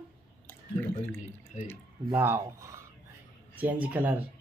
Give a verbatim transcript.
Wow, change color.